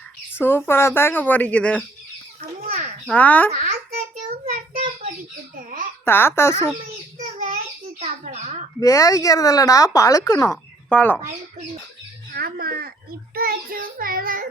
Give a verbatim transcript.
சூப்பராக தாங்க பொரிக்குது. ஆ தாத்தா சூப் வேவிக்கிறது இல்லைடா, பழுக்கணும் பழம்.